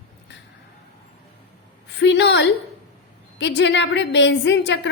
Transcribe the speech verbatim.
phenol કે જેને આપણે બેન્ઝીન ચક્ર